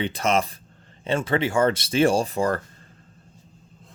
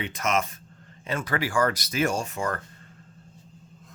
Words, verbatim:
tough and pretty hard steel for